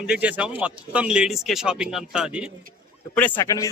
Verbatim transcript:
Complete చేసాము. మొత్తం ladies K shopping అంతా. అది ఇప్పుడే సెకండ్